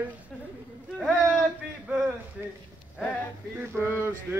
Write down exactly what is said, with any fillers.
Happy birthday, happy birthday.